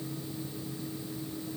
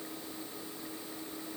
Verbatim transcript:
(no speech)